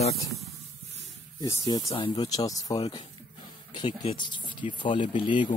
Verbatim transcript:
Jagd ist jetzt ein Wirtschaftsvolk, kriegt jetzt die volle Belegung.